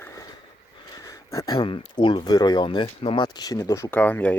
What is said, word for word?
ul wyrojony. No matki się nie doszukałem, ja